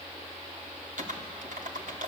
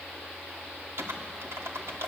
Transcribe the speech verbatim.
(no speech)